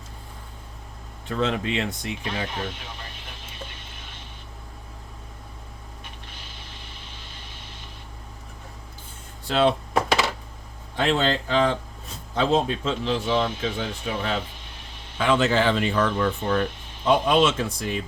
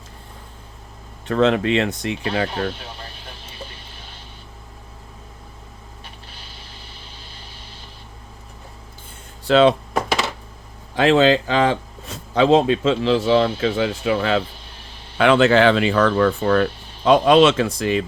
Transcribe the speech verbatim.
to run a B N C connector. So, anyway, uh, I won't be putting those on because I just don't have, I don't think I have any hardware for it. I'll, I'll look and see.